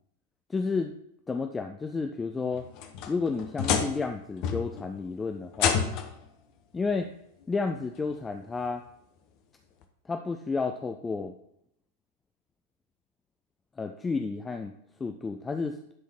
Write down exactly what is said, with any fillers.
就是怎么讲？就是比如说，如果你相信量子纠缠理论的话，因为量子纠缠它它不需要透过呃距离和速度，它是